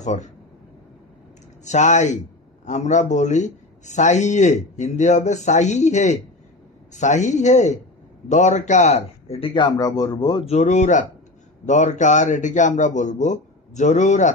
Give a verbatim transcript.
চাই আমরা বলি চাহিয়ে, হিন্দি হবে চাহিয়ে, চাহিয়ে দরকার, এটিকে আমরা বলবো জরুরত। দরকার এটিকে আমরা বলবো জরুরত।